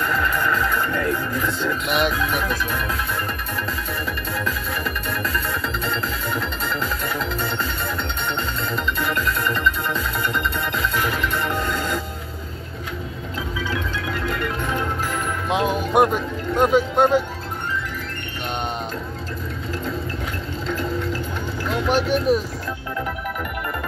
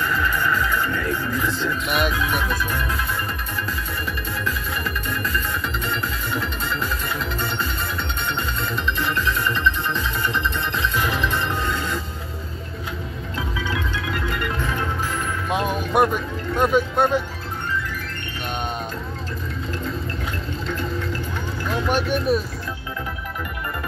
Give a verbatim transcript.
Magnificent. Magnificent. Come on, perfect, perfect, perfect. Uh, oh my goodness.